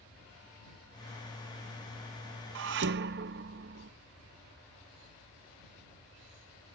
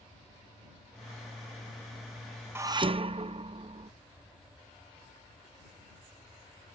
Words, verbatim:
(no speech)